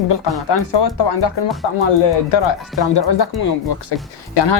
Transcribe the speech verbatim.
بالقناه. انا سويت طبعا ذاك المقطع مال الدرع استلام درع ذاك مو يوم بوكسك، يعني هاي